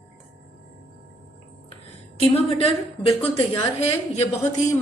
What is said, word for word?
कीमा मटर बिल्कुल तैयार है। ये बहुत ही